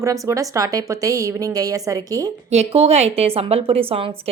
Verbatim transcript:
Programmes కూడా start అయిపోతాయి evening అయ్యేసరికి. ఎక్కువగా అయితే సంబల్పురి సాంగ్స్కి